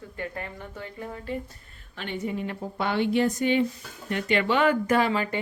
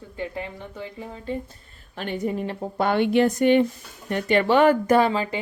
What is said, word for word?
તો અત્યારે ટાઈમ નહોતો એટલા માટે. અને જેનીના પપ્પા આવી ગયા છે અત્યારે બધા માટે